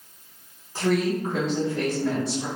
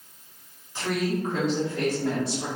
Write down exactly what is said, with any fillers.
Three crimson-faced men sprang